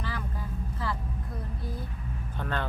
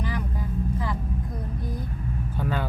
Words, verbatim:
น้ำก็ขาดคืนอีกข้าวหน้า